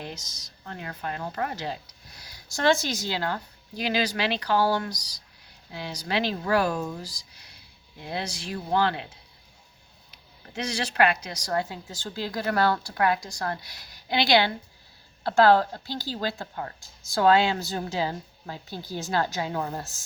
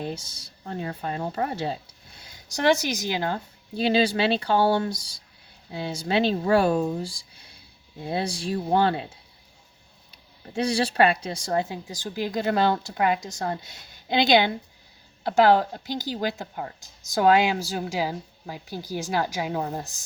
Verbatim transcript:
space on your final project. So that's easy enough. You can do as many columns and as many rows as you wanted. But this is just practice, so I think this would be a good amount to practice on. And again, about a pinky width apart. So I am zoomed in. My pinky is not ginormous.